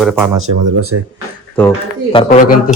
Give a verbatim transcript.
করে পান আসে আমাদের বাসায়, তো তারপরে কিন্তু